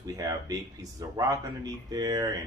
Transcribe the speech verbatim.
We have big pieces of rock underneath there, and